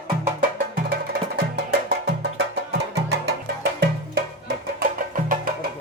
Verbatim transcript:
(no speech)